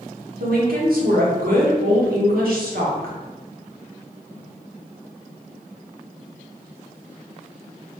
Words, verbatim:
The Lincolns were of good Old English stock.